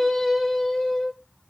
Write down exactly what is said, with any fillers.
(no speech)